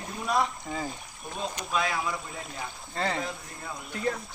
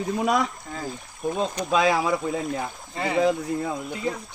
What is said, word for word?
দিমু না হ্যাঁ তবু খুব ভাই আমার কইলেন না ঠিক আছে